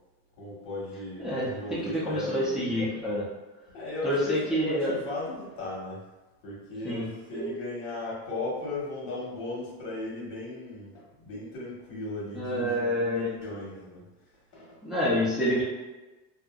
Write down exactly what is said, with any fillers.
Ou pode É, tem que envolver ver como isso vai seguir, férias. cara. É, eu acho que Torcer que. motivado ele tá, né? Porque Sim. se ele ganhar a Copa, vão dar um bônus pra ele bem, bem tranquilo ali de vinte É, milhões, né? né, e se ele